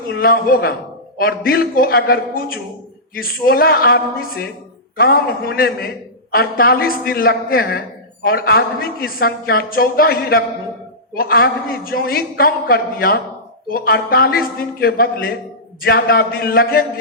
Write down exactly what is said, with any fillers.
तुलना होगा। और दिल को अगर पूछूं कि सोलह आदमी से काम होने में अड़तालीस दिन लगते हैं और आदमी की संख्या चौदह ही रखूं तो आदमी जो ही कम कर दिया तो अड़तालीस दिन के बदले ज्यादा दिन लगेंगे।